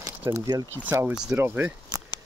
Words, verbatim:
ten wielki, cały, zdrowy.